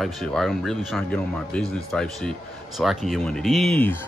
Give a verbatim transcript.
type shit. Like, I'm really trying to get on my business type shit so I can get one of these.